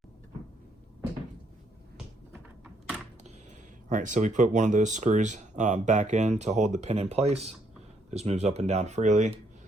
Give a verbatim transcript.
All right, so we put one of those screws uh, back in to hold the pin in place. This moves up and down freely.